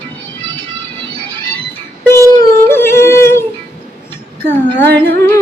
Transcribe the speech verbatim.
കാണും